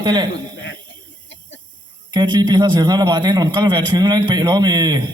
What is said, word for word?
thế này cái chi pi sa sửa nó là bà tên còn cắt về trứng lên bị nó mì